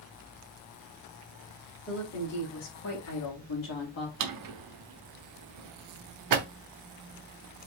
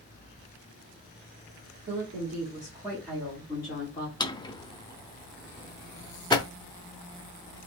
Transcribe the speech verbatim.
Philip indeed was quite idle when John thought that.